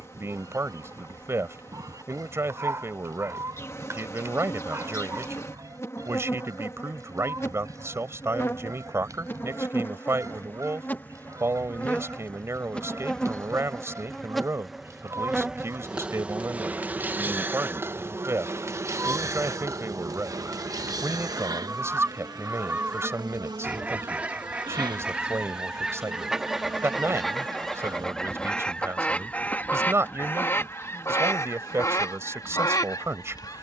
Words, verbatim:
being parties to the theft, in which I think they were right. He had been right about Jerry Mitchell. Was he to be proved right about the self-styled Jimmy Crocker? Next came a fight with a wolf. Following this came a narrow escape from a rattlesnake in the road. The police accused the stableman of being party to the theft, in which I think they were right. When he had gone, Missus Peck remained for some minutes thinking. She was aflame with excitement. "That man," said Lord Wisbeach impassively, "is not your nephew. It's one of the effects of a successful hunch.